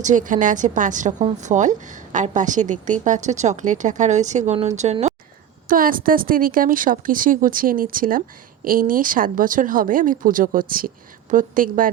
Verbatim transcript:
যে এখানে আছে পাঁচ রকম ফল আর পাশে দেখতেই পাচ্ছ চকলেট রাখা রয়েছে গনুর জন্য। তো আস্তে আস্তে এদিকে আমি সব কিছুই গুছিয়ে নিচ্ছিলাম। এই নিয়ে সাত বছর হবে আমি পুজো করছি। প্রত্যেকবার